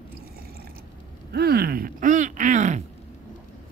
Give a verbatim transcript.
Mm, mm, mm.